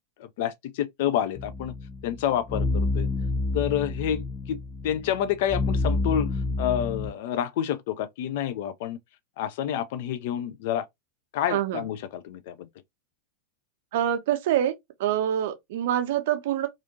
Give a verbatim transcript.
प्लास्टिकचे टब आलेत. आपण त्यांचा वापर करतोय. तर हे की त्यांच्यामध्ये काही आपण समतोल अ, राखू शकतो का? की नाही बुवा आपण असं नाही आपण हे घेऊन जरा काय हां, हां. सांगू शकाल तुम्ही त्याबद्दल? अ, कसं आहे अ, माझं तर पूर्ण